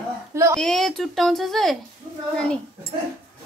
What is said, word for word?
ल ए चुट्टाउँछ चाहिँ नानी